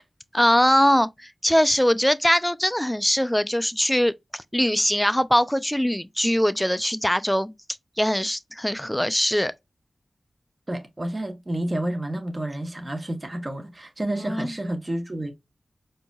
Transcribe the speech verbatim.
哦，确实，我觉得加州真的很适合，就是去旅行，然后包括去旅居，我觉得去加州也很很合适。对，我现在理解为什么那么多人想要去加州了，真的是很嗯。适合居住的